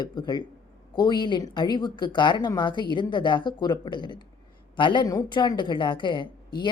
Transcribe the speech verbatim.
இழப்புகள் கோயிலின் அழிவுக்கு காரணமாக இருந்ததாக கூறப்படுகிறது. பல நூற்றாண்டுகளாக